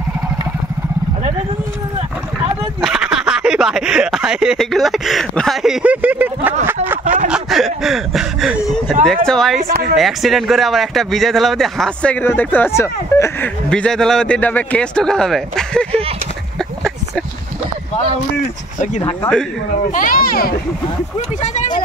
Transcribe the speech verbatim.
भाई भाई एक लाख भाई দেখছো ভাই অ্যাক্সিডেন্ট করে আবার একটা বিজয় থালাপতি হাসছে কিন্তু দেখতে পাচ্ছ বিজয় থালাপতির নামে কেস টোকা হবে কি ধাক্কা পুরো পিছনে